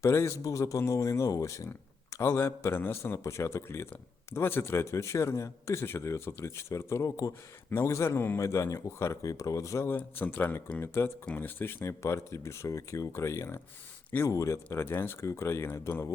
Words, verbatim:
Переїзд був запланований на осінь, але перенесли на початок літа. двадцять третього червня тисяча дев'ятсот тридцять четвертого року на вокзальному майдані у Харкові проводжали Центральний комітет Комуністичної партії більшовиків України і уряд Радянської України до нового